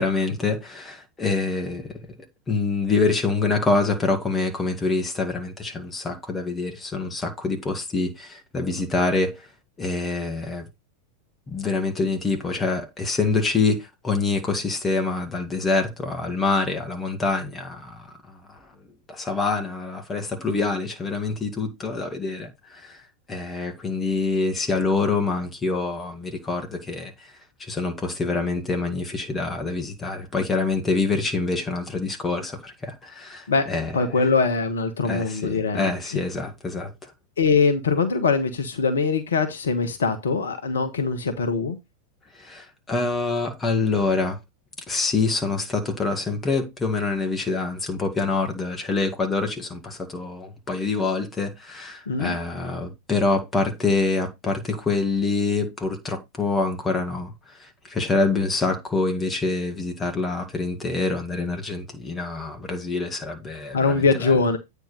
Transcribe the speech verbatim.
veramente. Ehm, mhmm, viverci comunque è una cosa, però come come turista veramente c'è un sacco da vedere, ci sono un sacco di posti da visitare, ehm, veramente ogni tipo, cioè essendoci ogni ecosistema, dal deserto al mare, alla montagna, la savana, la foresta pluviale, c'è veramente di tutto da vedere. Ehm, quindi sia loro, ma anch'io mi ricordo che ci sono posti veramente magnifici da da visitare. Poi chiaramente viverci invece è un altro discorso perché, Beh, poi ehm quello è un altro eh mondo sì, direi. eh sì, esatto, esatto. E per quanto riguarda invece il Sud America, ci sei mai stato? A non che non sia Perù? Uhm, allora, sì, sono stato però sempre più o meno nelle vicinanze, un po' più a nord, cioè l'Ecuador ci son passato un paio di volte, Mh. ehm, però a parte a parte quelli purtroppo ancora no. Mi piacerebbe un sacco invece visitarla per intero, andare in Argentina, Brasile, sarebbe Fare un veramente bello. viaggione.